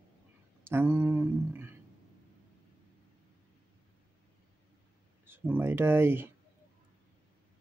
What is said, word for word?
Đăng số mấy đây?